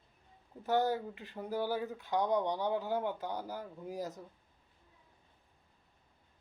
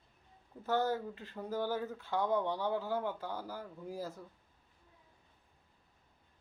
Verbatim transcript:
কোথায় একটু সন্ধ্যেবেলা কিছু খাওয়া বানাবা ঠানাবা, তা না ঘুমিয়ে আসো।